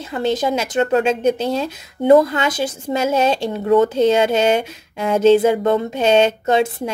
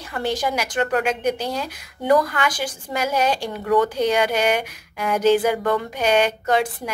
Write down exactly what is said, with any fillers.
हमेशा natural product देते हैं, नो हार्श स्मेल है, इन ग्रोथ हेयर है, रेजर बम्प है, कट